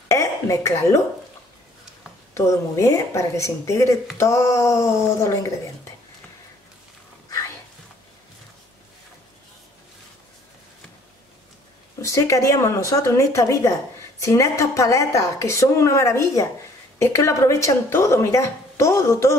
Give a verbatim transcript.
es mezclarlo todo muy bien para que se integre todos los ingredientes. Ahí. No sé qué haríamos nosotros en esta vida sin estas paletas, que son una maravilla. Es que lo aprovechan todo, mirad, todo, todo.